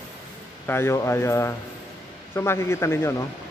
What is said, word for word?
tayo ay uh, so makikita ninyo, no,